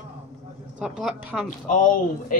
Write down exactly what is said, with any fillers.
That Black Panther. Oh, it